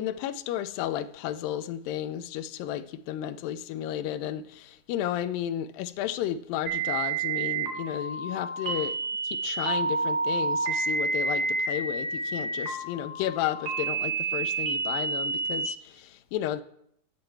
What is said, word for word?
And the pet stores sell like puzzles and things just to like keep them mentally stimulated. And, you know, I mean, especially larger dogs, I mean, you know, you have to keep trying different things to see what they like to play with. You can't just, you know, give up if they don't like the first thing you buy them because, you know,